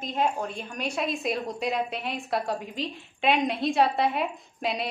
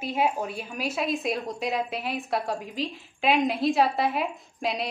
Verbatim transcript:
है और ये हमेशा ही सेल होते रहते हैं, इसका कभी भी ट्रेंड नहीं जाता है। मैंने